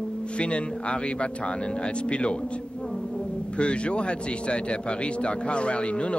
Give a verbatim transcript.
Finnen Ari Vatanen als Pilot. Peugeot hat sich seit der Paris-Dakar Rallye nur noch